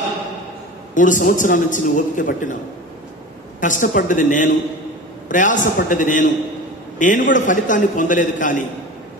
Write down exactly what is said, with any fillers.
మూడు సంవత్సరాల నుంచి నువ్వు ఓపిక పట్టినావు. కష్టపడ్డది నేను, ప్రయాసపడ్డది నేను. నేను కూడా ఫలితాన్ని పొందలేదు, కానీ